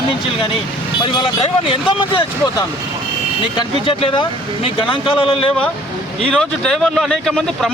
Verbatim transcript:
స్పందించాలి కానీ మరి వాళ్ళ డ్రైవర్లు ఎంతమంది చచ్చిపోతాను నీకు కనిపించట్లేదా? మీ గణాంకాలలో లేవా? ఈరోజు డ్రైవర్లు అనేక మంది